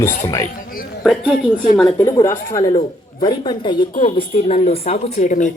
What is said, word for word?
ప్రత్యేకించి మన తెలుగు రాష్ట్రాలలో వరి పంట ఎక్కువ విస్తీర్ణంలో సాగు చేయడమే